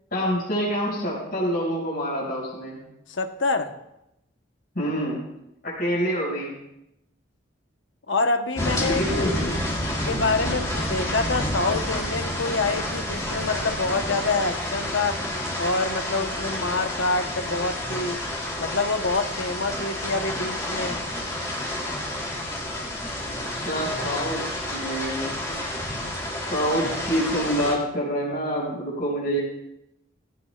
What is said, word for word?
कम से कम सत्तर लोगों को मारा था उसने। सत्तर? हम्म, अकेले हो गई। और अभी मैंने के बारे में देखा था, साउथ इंडियन कोई आई थी जिसमें मतलब बहुत ज़्यादा एक्शन था और मतलब उसमें मार काट बहुत थी, मतलब वो बहुत फेमस हुई थी अभी बीच में। साउथ की तुम बात कर रहे हैं ना, रुको मुझे